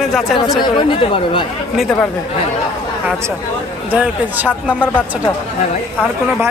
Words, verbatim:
যাচাই বাছাই করে নিতে পারবে ভাই, নিতে পারবে। আচ্ছা, যাই হোক সাত নাম্বার বাচ্চাটা। হ্যাঁ ভাই। আর কোনো ভাই